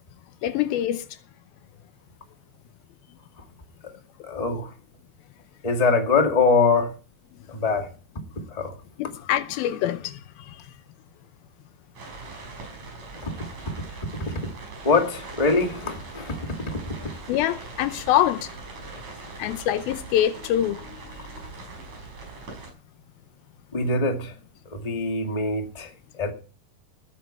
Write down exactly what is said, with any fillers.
Let me taste. Oh, is that a good or a bad? Oh, It's actually good. what? Really? Yeah, I'm shocked and slightly scared too. We did it. We made it